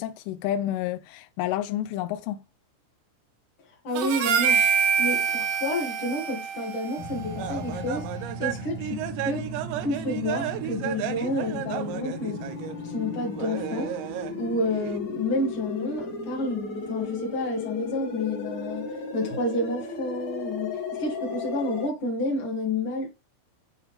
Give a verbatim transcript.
ça qui est quand même, heu, bah, largement plus important. Ah oui, vraiment. Mais pour toi, justement, quand tu parles d'amour, ça me fait penser à quelque chose. Est-ce que tu peux concevoir que des gens, heu, par exemple, qui n'ont pas d'enfants ou heu, même qui en ont, parlent enfin, je sais pas, c'est un exemple, mais d'un d'un troisième enfant ou est-ce que tu peux concevoir, en gros, qu'on aime un animal